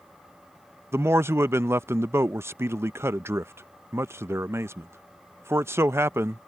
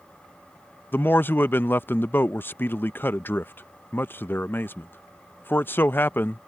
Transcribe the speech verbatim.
The Moors who had been left in the boat were speedily cut adrift, much to their amazement. For it so happened